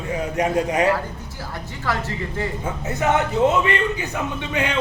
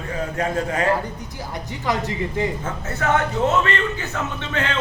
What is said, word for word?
ध्यान देता है, तिची आजी काळजी घेते, ऐसा जो भी उनके संबंध में है